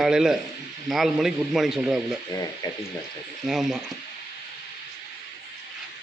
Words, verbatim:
காலையில் நாலு மணிக்கு குட் மார்னிங் சொல்கிறாப்புல. Cutting master. ஆமாம்.